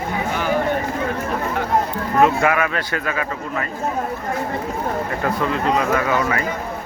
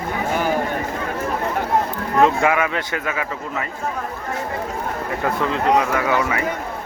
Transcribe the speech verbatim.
লোক দাঁড়াবে সে জায়গাটুকু নাই, একটা ছবি তোলার জায়গাও নাই।